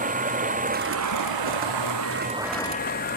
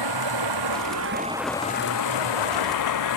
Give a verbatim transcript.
(no speech)